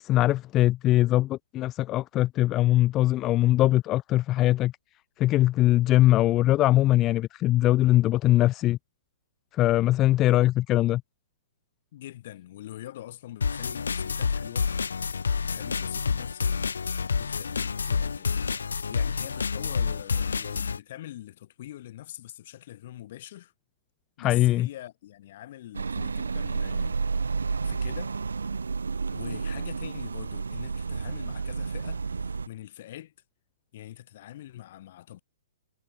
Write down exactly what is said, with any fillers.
عشان عارف ت- تظبط نفسك أكتر، تبقى منتظم أو منضبط أكتر في حياتك. فكرة الجيم أو الرياضة عموما يعني بتخ- بتزود الانضباط النفسي. فمثلا أنت إيه رأيك في الكلام ده؟ جدا، والرياضه اصلا بتخلي نفسيتك حلوه، بتخليك واثق من نفسك، بتخليك آه، يعني هي بتطور، آه، بتعمل تطوير للنفس بس بشكل غير مباشر. بس حقيقي. هي يعني عامل كبير جدا آه، في كده. وحاجة تاني برضو ان انت تتعامل مع كذا فئة من الفئات، يعني انت تتعامل مع مع